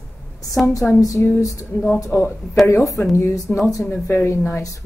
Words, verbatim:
sometimes used, not or very often used, not in a very nice